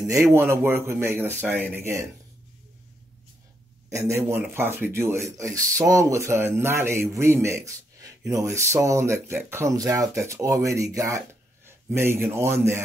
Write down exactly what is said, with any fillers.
And they want to work with Megan Thee Stallion again. And they want to possibly do a, a song with her, not a remix. You know, a song that, that comes out that's already got Megan on there.